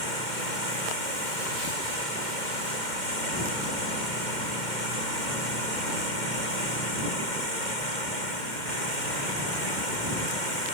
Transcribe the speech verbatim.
(no speech)